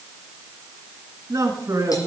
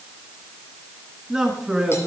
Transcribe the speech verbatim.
Not forever.